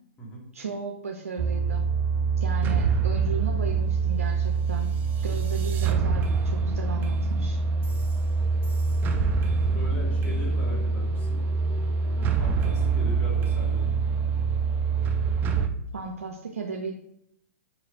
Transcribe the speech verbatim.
Hı hı. Çok başarılıydı. Yani oyunculuğuna bayılmıştım gerçekten. Gözde Güldürsen çok güzel anlatmış. Peki böyle şeyleri merak eder misin? Böyle fantastik edebiyat eserleri. Fantastik edebi